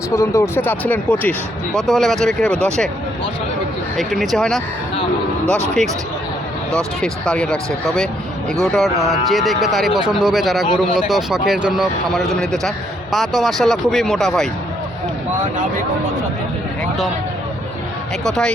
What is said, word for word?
পর্যন্ত উঠছে, চাচ্ছিলেন পঁচিশ। কত হলে বেচা বিক্রি হবে? দশে? একটু নিচে হয় না? দশ ফিক্সড, দশ ফিক্সড টার্গেট রাখছে। তবে এই গরুটার যে দেখবে তারই পছন্দ হবে, যারা গরু মূলত শখের জন্য খামারের জন্য নিতে চান। পা তো মার্শাল্লাহ খুবই মোটা ভাই, একদম এক কথায়